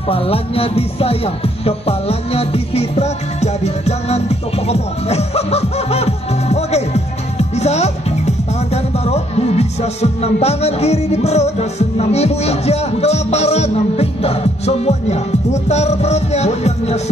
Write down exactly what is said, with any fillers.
Kepalanya disayang, kepalanya difitra, jadi jangan dikopok-kopok. Oke, bisa? Tangan kanan taruh. Bisa senam. Tangan kiri di perut. Ibu Ija kelaparan. Semuanya. Putar perutnya.